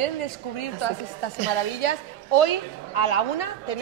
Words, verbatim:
Pueden descubrir todas estas maravillas hoy a la una.